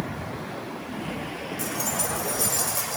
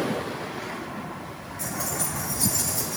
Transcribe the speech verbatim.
(no speech)